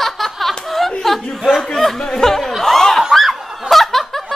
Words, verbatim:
You broke his hand.